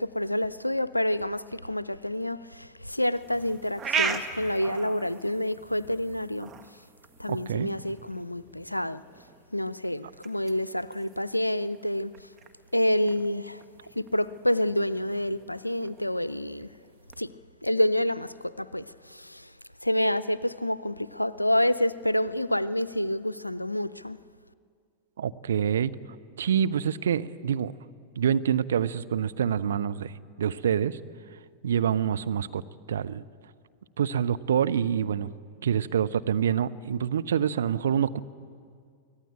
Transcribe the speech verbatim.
por eso la estudio, pero digamos que como yo he tenido ciertas migraciones ok, o sea, no sé, como de estar con un paciente, el, y por pues el dueño del paciente o el, sí, el dueño de la mascota, pues, se me hace que es como complicado todo a veces, pero igual me sigue gustando mucho. Ok, sí, pues es que, digo, yo entiendo que a veces pues no está en las manos de, de ustedes, lleva uno a su mascotita al, pues al doctor y, y bueno, quieres que los traten bien, ¿no? Y pues muchas veces a lo mejor uno